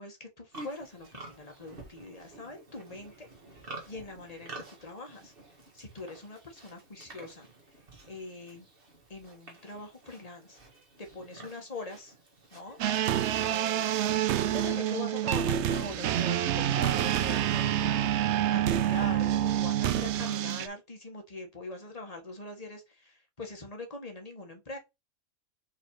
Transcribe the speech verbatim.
No es que tú fueras a la oficina de la productividad, estaba en tu mente y en la manera en que tú trabajas. Si tú eres una persona juiciosa eh, en un trabajo freelance, te pones unas horas, ¿no? Desde que tú vas a trabajar hartísimo tiempo y vas a trabajar dos horas diarias, pues eso no le conviene a ningún empleo.